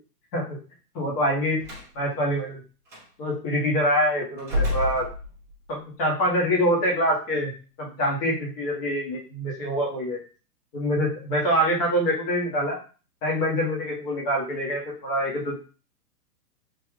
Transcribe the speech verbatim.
वो तो आएंगे मैथ्स वाले में। तो पीटी टीचर आए, फिर उनके पास सब चार पांच लड़के जो होते हैं क्लास के, सब जानते हैं पीटी टीचर के ये- इनमें से हुआ कोई है। उनमें से मैं तो आगे था तो मेरे को नहीं निकाला, टाइम बेंचर में से किसी को निकाल के ले गए, फिर थोड़ा एक दो